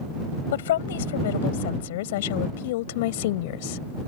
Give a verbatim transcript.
But from these formidable censors I shall appeal to my seniors.